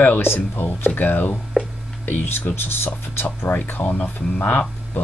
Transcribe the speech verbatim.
Fairly simple to go. You just go to sort of the top right corner of the map.